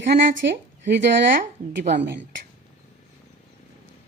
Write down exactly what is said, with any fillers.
এখানে আছে হৃদয়ালয়া ডিপার্টমেন্ট।